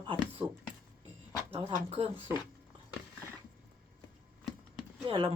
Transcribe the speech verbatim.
ผัดสุกเราทำเครื่องสุกเนี่ยเรา